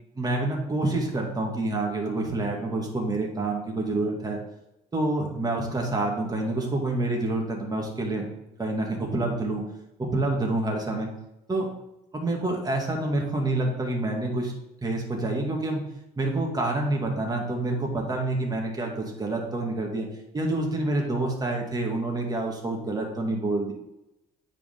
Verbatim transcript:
मैं भी ना कोशिश करता हूँ कि हाँ, कि अगर कोई फ्लैट में कोई उसको मेरे काम की कोई ज़रूरत है, तो मैं उसका साथ दूँ। कहीं न कहीं उसको कोई मेरी ज़रूरत है, तो मैं उसके लिए कहीं न कहीं उपलब्ध लूँ उपलब्ध रहूँ हर समय। तो अब मेरे को ऐसा तो मेरे को नहीं लगता कि मैंने कुछ ठेस पहुँचाई है, क्योंकि हम मेरे को कारण नहीं पता ना, तो मेरे को पता भी नहीं कि मैंने क्या कुछ गलत तो नहीं कर दिया, या जो उस दिन मेरे दोस्त आए थे, उन्होंने क्या उसको गलत तो नहीं बोल दी।